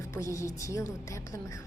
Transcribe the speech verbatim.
по її тілу теплими хвилями.